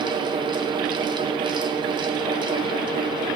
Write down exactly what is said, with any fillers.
(no speech)